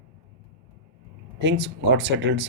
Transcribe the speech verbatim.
Things got settled